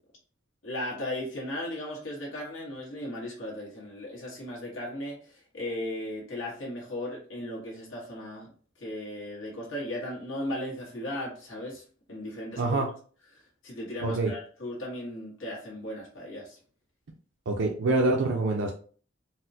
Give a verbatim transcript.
La tradicional, digamos que es de carne, no es ni de marisco la tradicional. Es así más de carne, eh, te la hacen mejor en lo que es esta zona que de costa y ya tan- no en Valencia ciudad, ¿sabes? En diferentes pueblos. Ajá, Si te tiras más para ok, el sur también te hacen buenas paellas. ok. Voy a dar tu recomendación.